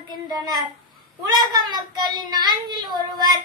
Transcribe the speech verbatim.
உலக மக்களின் நான்கில் ஒருவர்